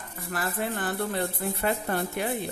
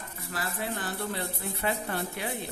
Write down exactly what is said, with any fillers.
armazenando o meu desinfetante aí,